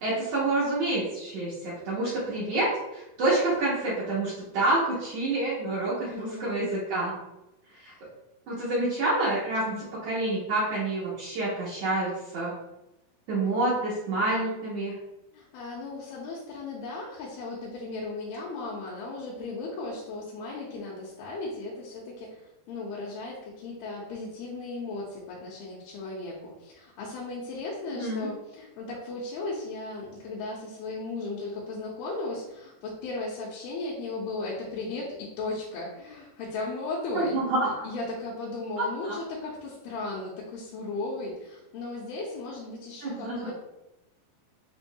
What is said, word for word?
Это само разумеющееся, потому что "привет", точка в конце, потому что так учили на уроках русского языка. Вот ты замечала разницу поколений, как они вообще обращаются с эмоты, смайликами? А, ну, с одной стороны, да, хотя вот, например, у меня мама, она уже привыкла, что смайлики надо ставить, и это все-таки, ну, выражает какие-то позитивные эмоции по отношению к человеку. А самое интересное, Мгм. что вот так получилось, я когда со своим мужем только познакомилась, вот первое сообщение от него было: "Это привет и точка", хотя он молодой. И я такая подумала, ну, что-то как-то странно, такой суровый. Но здесь, может быть, еще какое